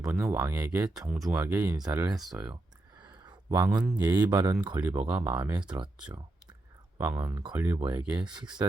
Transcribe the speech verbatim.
걸리버는 왕에게 정중하게 인사를 했어요. 왕은 예의 바른 걸리버가 마음에 들었죠. 왕은 걸리버에게 식사